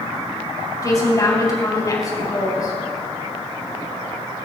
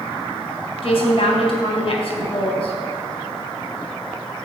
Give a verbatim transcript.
Jason bounded to find the next goals.